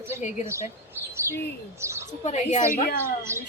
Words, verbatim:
ಹೇಗಿರುತ್ತೆ? Super idea ಅಲ್ವಾ?